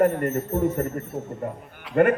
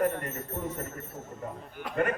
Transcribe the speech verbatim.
నేను ఎప్పుడూ సరిపెట్టుకోకుండా వెనక